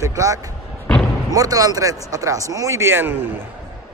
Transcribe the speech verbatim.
Clac. Mortal and Threat atrás. Muy bien.